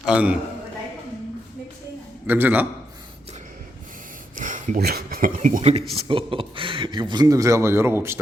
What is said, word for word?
안 냄새나? 몰라 모르겠어. 이거 무슨 냄새 한번 열어봅시다.